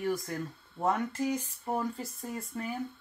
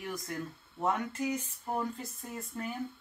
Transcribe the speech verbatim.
Using one teaspoon fish seasoning,